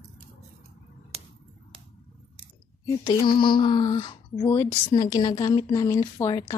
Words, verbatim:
Ito yung mga woods na ginagamit namin for